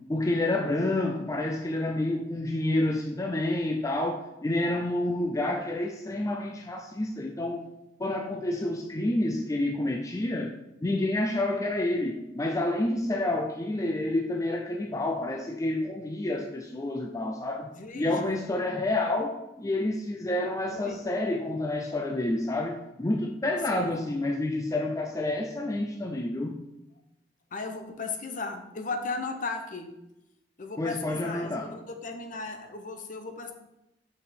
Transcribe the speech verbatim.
porque ele era branco, parece que ele era meio com dinheiro assim também e tal. Ele era num lugar que era extremamente racista. Então, quando aconteceu os crimes que ele cometia, ninguém achava que era ele. Mas além de serial killer, ele também era canibal. Parece que ele comia as pessoas e tal, sabe? Sim. E é uma história real e eles fizeram essa série contando a história dele, sabe? Muito pesado assim, mas me disseram que a série é excelente também, viu? Ah, eu vou pesquisar. Eu vou até anotar aqui. Eu vou pois pesquisar. Pode anotar. Quando eu terminar o você, eu vou pesquisar.